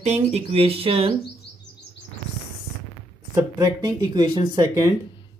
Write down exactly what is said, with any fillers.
Subtracting equation, subtracting equation second